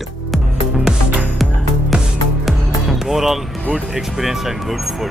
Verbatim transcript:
Overall, good experience and good food.